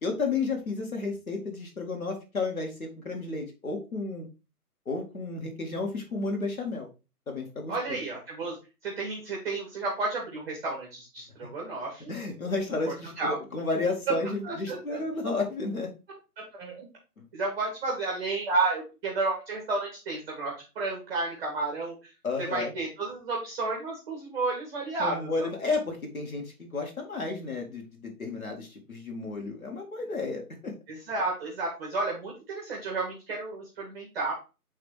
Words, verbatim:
Eu também já fiz essa receita de estrogonofe que ao invés de ser com creme de leite ou com ou com requeijão, eu fiz com molho bechamel. Também fica Olha gostoso. aí, ó, você tem você tem você já pode abrir um restaurante de estrogonofe Um em restaurante de estro Portugal. com variações de de estrogonofe, né. Já pode fazer além ah, porque normalmente restaurante tem estrogonofe de frango, carne, camarão, você vai Aham. ter todas as opções, mas com os molhos Com variados, molho ó. é, porque tem gente que gosta mais, né, de de determinados tipos de molho. É uma boa ideia. Exato, exato. Mas olha, muito interessante, eu realmente quero experimentar.